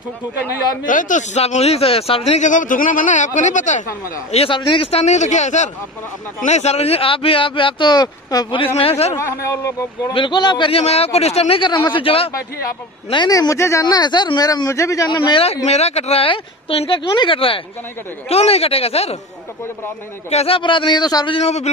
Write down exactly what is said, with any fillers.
थूके नहीं आदमी। अरे तो सार्वजनिक सार्वजनिक जगह पर थूकना मना है, आपको नहीं पता है? ये सार्वजनिक स्थान नहीं है तो क्या है सर? नहीं सार्वजनिक आप भी आप आप तो पुलिस में है सर। बिल्कुल आप करिए, मैं आपको डिस्टर्ब नहीं कर रहा, मैं सिर्फ जवाब। नहीं नहीं मुझे जानना है सर, मेरा मुझे भी जानना, मेरा मेरा कट रहा है तो इनका क्यों नहीं कट रहा है? क्यों नहीं कटेगा सर? कैसा अपराध नहीं है? तो सार्वजनिक